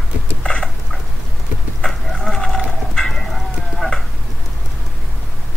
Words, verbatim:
(no speech)